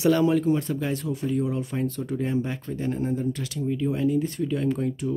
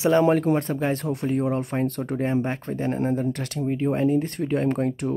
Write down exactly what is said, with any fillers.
Assalamu alaikum, what's up guys, hopefully you are all fine. So today I'm back with an, another interesting video, and in this video I'm going to